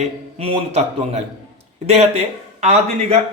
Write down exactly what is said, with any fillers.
മൂന്ന് തത്വങ്ങൾ. ഇദ്ദേഹത്തെ ആധുനിക